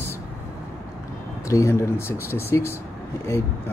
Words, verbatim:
three hundred sixty-six, eight